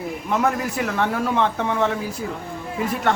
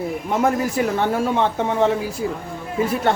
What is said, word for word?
మమ్మల్ని పిలిచిళ్ళు, నన్ను మా అత్తమ్మని వాళ్ళని పిలిచిరు. పిలిచి ఇట్లా